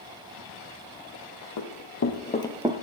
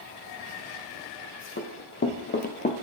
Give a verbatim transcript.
(no speech)